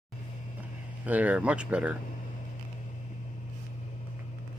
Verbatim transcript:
There, much better.